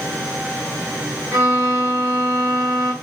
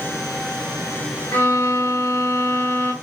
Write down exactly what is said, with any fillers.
(no speech)